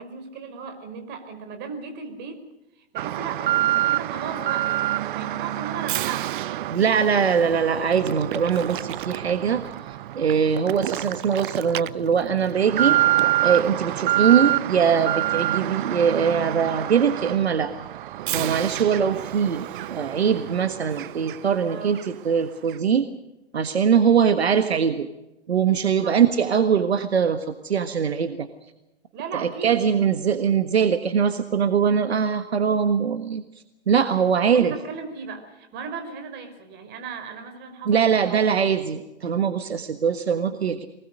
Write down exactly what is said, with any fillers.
عندي مشكله اللي هو ان انت انت ما دام جيت البيت بحس لا لا لا لا لا عادي. ما طالما بصي في حاجه إيه هو اساسا اسمها وصل اللي هو انا باجي إيه انت بتشوفيني يا بتعجبي يا بعجبك يا اما لا. هو معلش هو لو في عيب مثلا تضطر انك انت ترفضيه عشانه هو هيبقى عارف عيبه ومش هيبقى انت اول واحده رفضتيه عشان العيب ده. لا لا اكيد تاكدي من ز- من ذلك. احنا مثلا كنا جوانا اه حرام و... لا هو ده اللي عارف. بتكلم فيه بقى. ما انا بقى مش عايزه ده يحصل. يعني انا انا مثلا حصل لا لا ده العادي. طالما بصي اصل الجواز الصالونات هي كده